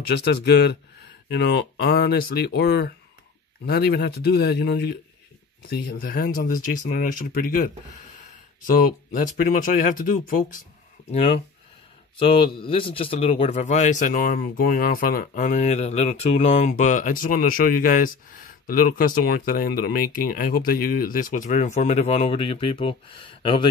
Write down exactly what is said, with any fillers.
just as good, you know, honestly, or not even have to do that, you know, you, the, the hands on this Jason are actually pretty good. So that's pretty much all you have to do, folks, you know. So this is just a little word of advice. I know I'm going off on, on it a little too long, but I just wanted to show you guys the little custom work that I ended up making. I hope that you this was very informative on over to you people. I hope that